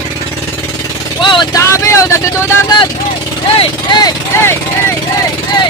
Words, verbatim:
Wow, ang dami oh! Nandoon agad! Hey! Hey! Hey! Hey! Hey! Hey!